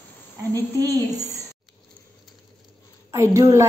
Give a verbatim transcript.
And it is. I do like